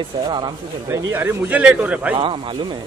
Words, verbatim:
Sir आराम से चल रहे हैं। अरे मुझे लेट हो रहा है भाई। हाँ मालूम है।